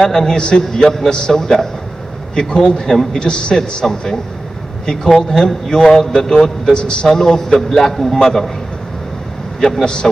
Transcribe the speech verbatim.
And he said, Yabna Sauda. He called him, he just said something. He called him, you are the, daughter, the son of the black mother. Yabna Sauda.